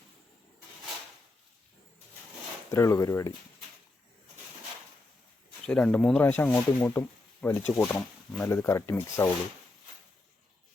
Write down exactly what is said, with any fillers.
ഇത്രയേ ഉള്ളൂ പരിപാടി. പക്ഷേ രണ്ട് മൂന്ന് പ്രാവശ്യം അങ്ങോട്ടും ഇങ്ങോട്ടും വലിച്ചു കൂട്ടണം, എന്നാലേ ഇത് കറക്റ്റ് മിക്സ് ആവുള്ളൂ.